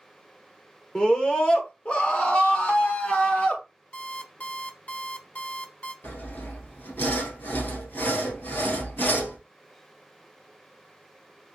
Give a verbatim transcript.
Oh! Ah!